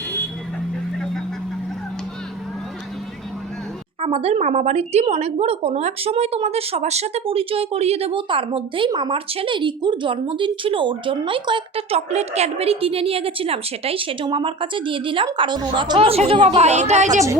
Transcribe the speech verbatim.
আমাদের মামাবাড়ির টিম অনেক বড়, কোনো এক সময় তোমাদের সবার সাথে পরিচয় করিয়ে দেব। তার মধ্যেই মামার ছেলে রিকুর জন্মদিন ছিল, ওর জন্যই কয়েকটা চকলেট ক্যাডবেরি কিনে নিয়ে গেছিলাম, সেটাই সেজো মামার কাছে দিয়ে দিলাম, কারণ ওরা ছোট। সেজো বাবা, এটাই যে